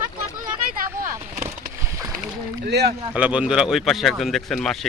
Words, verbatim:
hello বন্ধুরা, ওই পাশে একজন দেখছেন মাসি